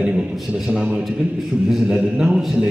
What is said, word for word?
እኔ በኩል ስለ ሰላማዊ ትግል እሱ ልዝለልና አሁን ስለ